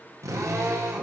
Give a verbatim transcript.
(no speech)